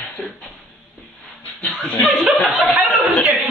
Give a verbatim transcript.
I don't know who's getting